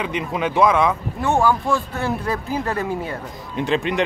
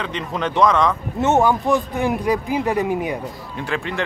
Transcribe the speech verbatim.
din Hunedoara? Nu, am fost întreprindere minieră. Întreprindere